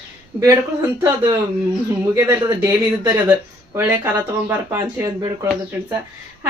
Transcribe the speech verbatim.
ಬೇಡ್ಕೊಳ್ಳೋಂಥ ಅದು ಮುಗಿಯೋದಲ್ಲ, ಅದು ಡೈಲಿ ಇದ್ದರಿ ಅದು ಒಳ್ಳೆ ಕಾರ ತೊಗೊಂಬಾರಪ್ಪ ಅಂತೇಳಿ ಬೇಡ್ಕೊಳ್ಳೋದು ಫ್ರೆಂಡ್ಸ.